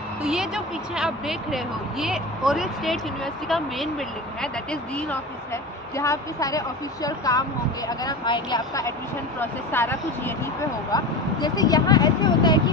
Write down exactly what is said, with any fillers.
तो ये जो पीछे आप देख रहे हो ये ओरियल स्टेट यूनिवर्सिटी का मेन बिल्डिंग है, दैट इज़ डीन ऑफिस है, जहाँ आपके सारे ऑफिशियल काम होंगे। अगर आप आएंगे आपका एडमिशन प्रोसेस सारा कुछ यहीं पे होगा। जैसे यहाँ ऐसे होता है कि